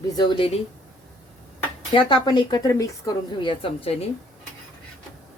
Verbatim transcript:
भिजवलेली. हे आता आपण एकत्र मिक्स करून घेऊया चमच्याने.